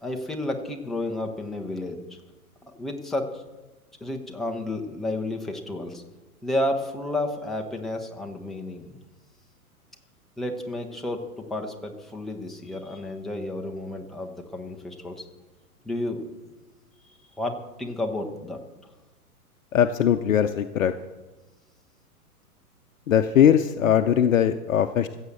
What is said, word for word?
I feel lucky growing up in a village uh, with such rich and lively festivals. They are full of happiness and meaning. Let's make sure to participate fully this year and enjoy every moment of the coming festivals. Do you what think about that? Absolutely, you are saying correct. The fears uh, during the uh, fest-